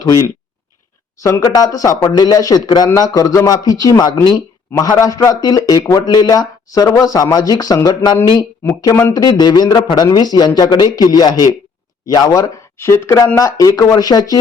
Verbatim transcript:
होईल। संकटात सापडलेल्या शेतकऱ्यांना कर्जमाफीची मागणी महाराष्ट्रातील एकवटलेल्या सर्व सामाजिक संघटनांनी मुख्यमंत्री देवेंद्र फडणवीस यांच्याकडे केली आहे। यावर शेतकऱ्यांना एक वर्षाची